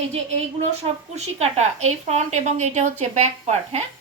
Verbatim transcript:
এই যে এইগুলো সব কুশি কাটা, এই ফ্রন্ট এবং এটা হচ্ছে ব্যাক পার্ট। হ্যাঁ,